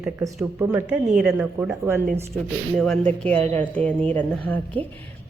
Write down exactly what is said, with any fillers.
ತಕ್ಕಷ್ಟು ಉಪ್ಪು ಮತ್ತು ನೀರನ್ನು ಕೂಡ ಒಂದು ಇನ್ಸ್ಟು ಒಂದಕ್ಕೆ ಎರಡು ಅಳತೆಯ ನೀರನ್ನು ಹಾಕಿ